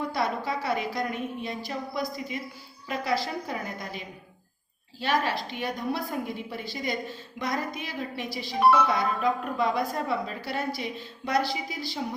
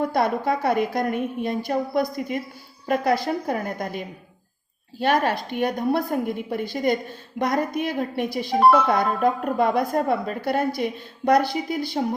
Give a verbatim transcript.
व तालुका कार्यकारिणी यांच्या उपस्थितीत प्रकाशन करण्यात आले। या राष्ट्रीय धम्मसंगीती परिषदेत भारतीय घटनेचे शिल्पकार डॉक्टर बाबासाहेब आंबेडकरांचे बार्शीतील शंभर